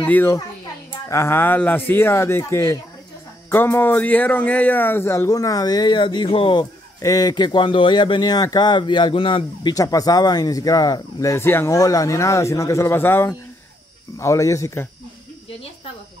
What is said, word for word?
entendido. Ajá, la hacía de que, como dijeron ellas, alguna de ellas dijo eh, que cuando ellas venían acá, algunas bichas pasaban y ni siquiera le decían hola ni nada, sino que solo pasaban. Hola, Jessica. Yo ni estaba.